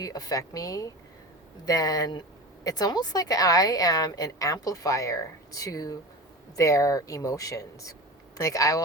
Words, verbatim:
affect me, then it's almost like I am an amplifier to their emotions. Like I will